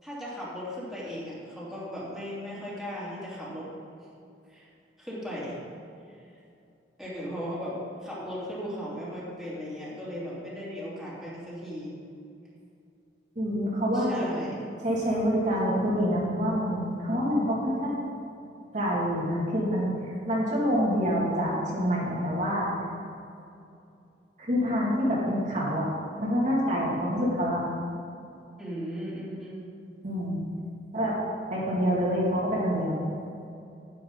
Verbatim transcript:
ถ้าจะขับรถขึ้นไปเองอ่ะเขาก็แบบไม่ไม่ค่อยกล้าที่จะขับรถขึ้นไปเออเพราะว่าแบบขับรถขึ้นภูเขาไม่ค่อยเป็นอะไรเงี้ยก็เลยแบบไม่ได้มีโอกาสไปสักทีอืมเขาว่าใช่ใช้ใช้บริการรถตัวนี้นะเพราะว่าเขาว่ามันก็ค่อนข้างไกลมันคือมันมันชั่วโมงเดียวจากเชียงใหม่แต่ว่า คือทางที่แบบเป็นเขาอ่ะมันค่อนข้างไกลของรู้สึกเขาอ่ะอืมอืมอืมอืมก็แบบไปคนเดียวเลยเขาก็ไปคนเดียว